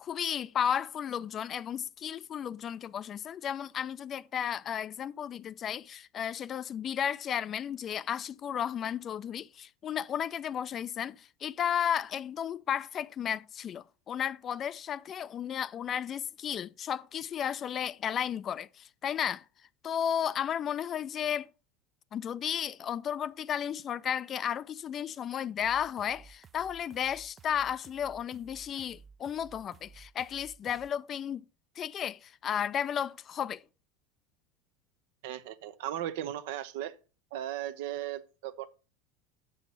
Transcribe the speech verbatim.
খুবই পাওয়ারফুল লোকজন এবং স্কিলফুল লোকজনকে বসাইছেন। যেমন আমি যদি একটা এক্সাম্পল দিতে চাই, আহ, সেটা হচ্ছে বিডার চেয়ারম্যান যে আশিকুর রহমান চৌধুরী, উনা- ওনাকে যে বসাইছেন, এটা একদম পারফেক্ট ম্যাচ ছিল। ওনার পদের সাথে উনি- ওনার যে স্কিল সবকিছুই আসলে অ্যালাইন করে, তাই না? তো আমার মনে হয় যে যদি অন্তর্বর্তীকালীন সরকারকে আরো কিছুদিন সময় দেওয়া হয়, তাহলে দেশটা আসলে অনেক বেশি উন্নত হবে, অ্যাটলিস্ট ডেভেলপিং থেকে ডেভেলপড হবে। হ্যাঁ হ্যাঁ হ্যাঁ, আমার ওইটাই মনে হয় আসলে, আহ, যে